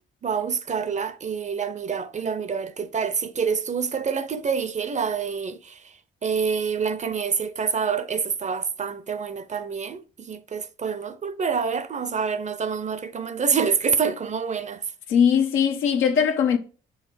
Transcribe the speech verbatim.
Voy a buscarla y la mira, y la miro a ver qué tal. Si quieres, tú búscate la que te dije, la de eh, Blancanieves y el cazador. Esa está bastante buena también. Y pues podemos volver a vernos, a ver, nos damos más recomendaciones que están como buenas. Sí, sí, sí, yo te recomiendo.